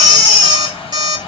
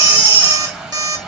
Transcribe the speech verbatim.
(no speech)